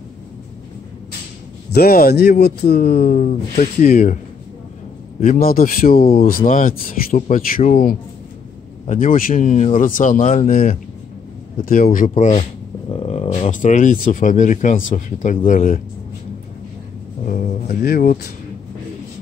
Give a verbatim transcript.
Да, они вот э, такие, им надо все знать, что почем. Они очень рациональные. Это я уже про э, австралийцев, американцев и так далее. Э, они вот